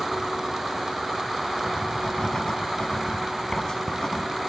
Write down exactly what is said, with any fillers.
(no speech)